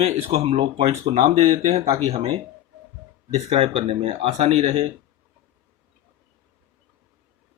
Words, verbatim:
इसको हम लोग पॉइंट्स को नाम दे देते हैं ताकि हमें डिस्क्राइब करने में आसानी रहे।